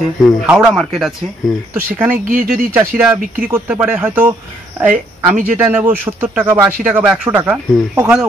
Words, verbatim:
Howrah market আছে, তো সেখানে গিয়ে যদি চাষিরা বিক্রি করতে পারে, হয়তো আমি যেটা নেব সত্তর টাকা বা আশি টাকা বা একশো টাকা, ওখানে